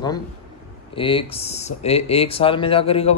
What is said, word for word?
हम एक एक साल में जाकर रिकवर